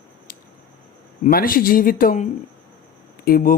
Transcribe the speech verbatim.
మనిషి జీవితం ఈ భూమి